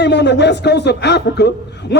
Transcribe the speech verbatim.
on the west coast of Africa.